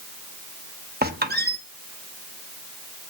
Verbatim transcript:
(no speech)